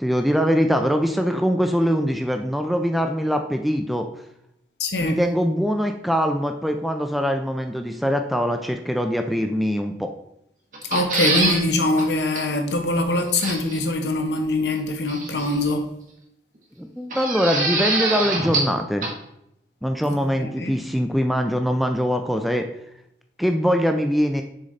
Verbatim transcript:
Ti devo dire la verità, però visto che comunque sono le undici, per non rovinarmi l'appetito, mi Sì. tengo buono e calmo e poi quando sarà il momento di stare a tavola cercherò di aprirmi un po'. Ah, ok, quindi diciamo che dopo la colazione tu di solito non mangi niente fino al pranzo. Allora, dipende dalle giornate. Non c'ho Ok. momenti fissi in cui mangio o non mangio qualcosa e che voglia mi viene